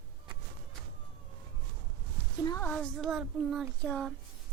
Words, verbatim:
Yine azdılar bunlar ya.